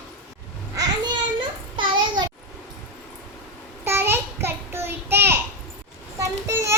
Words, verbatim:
ಆನೆಯನ್ನು ತಲೆ ತಲೆ ಕಟ್ಟುತ್ತೆ. ಕಂಟಿನ್ಯೂ